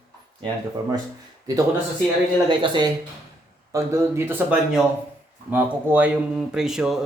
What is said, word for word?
Ayan, ka-farmers. Dito ko na sa C R nilagay kasi pag dito sa banyo, makukuha yung presyo